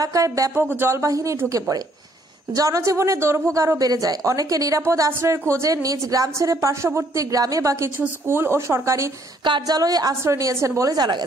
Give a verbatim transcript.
এলাকায় ব্যাপক জলবাহিনী ঢুকে পড়ে। জনজীবনে দুর্ভোগ আরো বেড়ে যায়। অনেকে নিরাপদ আশ্রয়ের খোঁজে নিজ গ্রাম ছেড়ে পার্শ্ববর্তী গ্রামে বা কিছু স্কুল ও সরকারি কার্যালয়ে আশ্রয় নিয়েছেন বলে জানা গেছে।